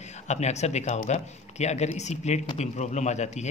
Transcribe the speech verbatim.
आपने अक्सर देखा होगा कि अगर इसी प्लेट में कोई प्रॉब्लम आ जाती है